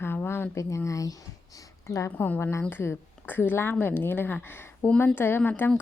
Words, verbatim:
ค่ะว่ามันเป็นยังไงกราฟของวันนั้นคือคือลากแบบนี้เลยค่ะอู้มั่นใจว่ามันต้อง